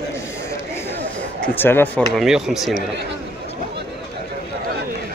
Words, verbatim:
ثلاثة آلاف وأربعمية وخمسين درهم.